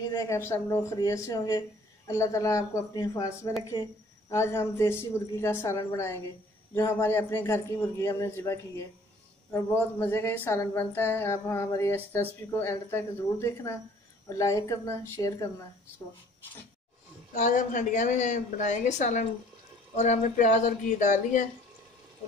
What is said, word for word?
उम्मीद है कि आप सब लोग खैरियत से होंगे। अल्लाह ताला आपको अपनी हिफाज़त में रखे। आज हम देसी मुर्गी का सालन बनाएंगे जो हमारे अपने घर की मुर्गी हमने ज़िबा की है और बहुत मज़े का ये सालन बनता है। आप हमारी इस रेसिपी को एंड तक ज़रूर देखना और लाइक करना, शेयर करना इसको। आज हम हंडिया में बनाएंगे सालन और हमने प्याज और घी डाल लिया